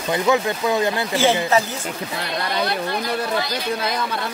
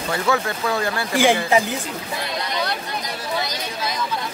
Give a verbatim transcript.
Fue el golpe, pues, obviamente. Y en caliente. Uno de repente, una vez amarrando.